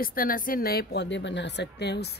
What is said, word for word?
इस तरह से नए पौधे बना सकते हैं उस